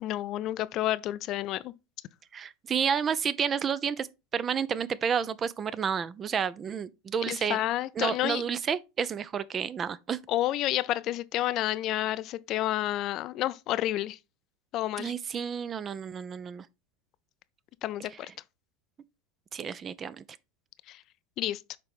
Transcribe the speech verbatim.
No, nunca probar dulce de nuevo. Sí, además si tienes los dientes permanentemente pegados, no puedes comer nada. O sea, mm, dulce, Exacto, no, no, no y dulce es mejor que nada. obvio, y aparte se te van a dañar, se te va... No, horrible, todo mal, Ay, sí, no, no, no, no, no, no, no. estamos de acuerdo. Sí, definitivamente. Listo.